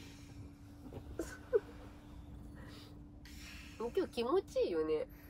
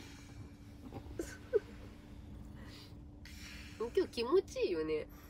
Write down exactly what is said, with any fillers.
今日気持ちいいよね。